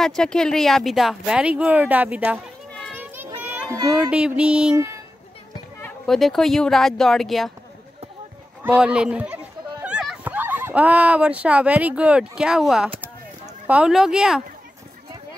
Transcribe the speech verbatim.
अच्छा खेल रही है Abida, very good Abida, good evening. वो देखो युवराज दौड़ गया बॉल लेने। वाह वर्षा वेरी गुड, क्या हुआ, फाउल हो गया?